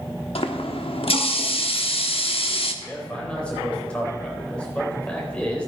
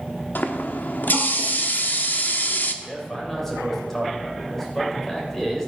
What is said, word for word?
Yeah, five knots are what we're talking about. But the fact is,